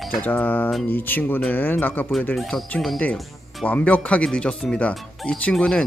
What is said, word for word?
짜잔, 이 친구는 아까 보여드린 저 친구인데 완벽하게 늦었습니다. 이 친구는